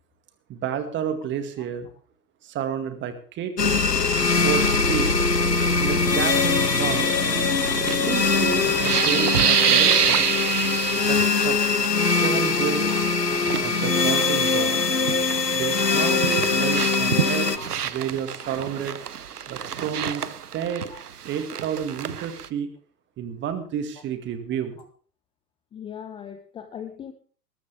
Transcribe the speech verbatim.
Baltoro Glacier, surrounded by Katy Forest Peak in the Canadian north, sits on the base of a ridge that cuts seven grades of the Gaussian Rock. This mountain range on Earth, where you are surrounded by Stoney's stacked eight thousand meter peak in one three hundred degree view. Yeah, it's the ultimate.